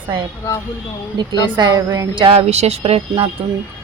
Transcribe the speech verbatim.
साहेब राहुल भाऊ डिकले साहेब यांच्या विशेष प्रयत्नातून